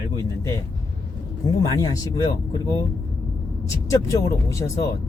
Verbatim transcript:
알고 있는데 공부 많이 하시고요. 그리고 직접적으로 오셔서